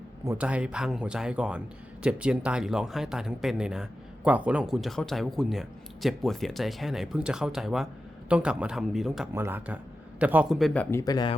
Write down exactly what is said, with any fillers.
หัวใจพังหัวใจก่อนเจ็บเจียนตายหรือร้องไห้ตายทั้งเป็นเลยนะกว่าคนของคุณจะเข้าใจว่าคุณเนี่ยเจ็บปวดเสียใจแค่ไหนเพิ่งจะเข้าใจว่าต้องกลับมาทำดีต้องกลับมารักอะแต่พอคุณเป็นแบบนี้ไปแล้ว